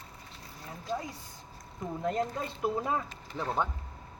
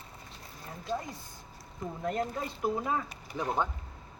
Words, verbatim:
Ayan guys. Tuna yan guys, tuna. Wala ba ba?